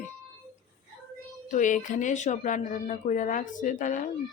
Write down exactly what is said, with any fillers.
তো এখানে সব রান্না রান্না করে রাখছে তারা।